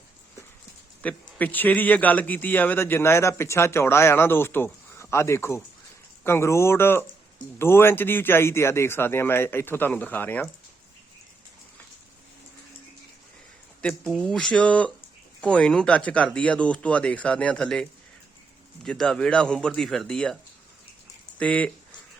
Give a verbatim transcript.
ਤੇ ਪਿੱਛੇ ਦੀ ਜੇ ਗੱਲ ਕੀਤੀ ਜਾਵੇ ਤਾਂ ਜਿੰਨਾ ਇਹਦਾ ਪਿੱਛਾ ਚੌੜਾ ਆ ਨਾ ਦੋਸਤੋ, ਆ ਦੇਖੋ ਕੰਗਰੋਟ ਦੋ ਇੰਚ ਦੀ ਉਚਾਈ ਤੇ ਆ, ਦੇਖ ਸਕਦੇ ਆ, ਮੈਂ ਇੱਥੋਂ ਤੁਹਾਨੂੰ ਦਿਖਾ ਰਿਹਾ। ਤੇ ਪੂਛ ਘੋਏ ਨੂੰ ਟੱਚ ਕਰਦੀ ਆ ਦੋਸਤੋ, ਆ ਦੇਖ ਸਕਦੇ ਆ ਥੱਲੇ ਜਿੱਦਾਂ ਵਿਹੜਾ ਹੁੰਬਰਦੀ ਫਿਰਦੀ ਆ। ਤੇ